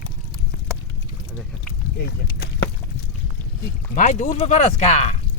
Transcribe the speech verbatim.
দেখেন এই যে ভাই দূর ব্যাপার আজকা